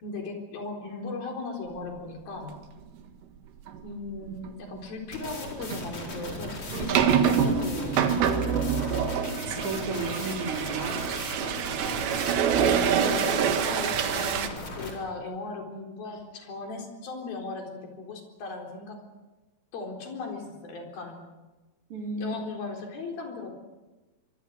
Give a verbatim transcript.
근데 이게 영화 공부를 하고 나서 영화를 보니까 음, 약간 불필요한 것들도 많이 보여서 그걸 좀 우리가 영화를 공부하기 전에 시점으로 영화를 되게 보고 싶다라는 생각도 엄청 많이 했었어요. 약간 음. 영화 공부하면서 회의감 들었